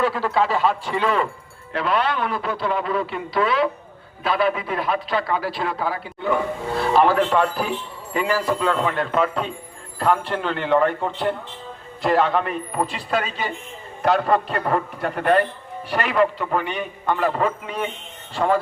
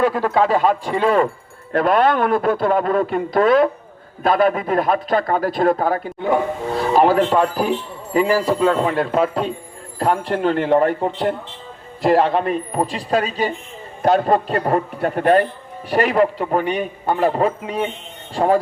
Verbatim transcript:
কিন্তু কাঁধে হাত ছিল এবং অনুব্রত বাবুরও কিন্তু দাদা দিদির হাতটা কাঁধে ছিল। তারা কিন্তু আমাদের প্রার্থী ইন্ডিয়ান সেকুলার ফ্রন্টের প্রার্থী খামচন্দ্র নিয়ে লড়াই করছেন যে আগামী পঁচিশ তারিখে তার পক্ষে ভোট যাতে দেয় সেই বক্তব্য নিয়ে আমরা ভোট নিয়ে সমাজ